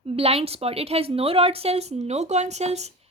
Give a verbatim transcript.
Blind spot. It has no rod cells, no cone cells.